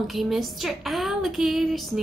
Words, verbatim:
Okay, Mister Alligator Snake.